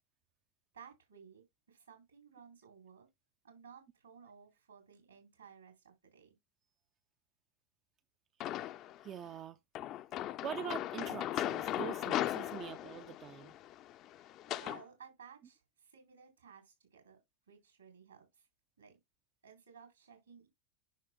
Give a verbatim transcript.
That way, if something runs over, I'm not thrown off for the entire rest of the day. Yeah. What about interruptions? Those messes me up all the time. Well, I batch similar tasks together, which really helps. Like, instead of checking